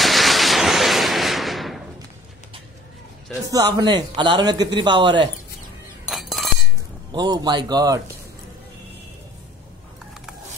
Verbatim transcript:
तो आपने अलार्म में कितनी पावर है? Oh my God.